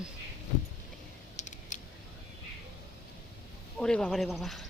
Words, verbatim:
ওরে বাবা রে বাবা।